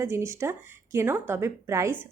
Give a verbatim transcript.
জিনিসটা কেনো, তবে প্রাইস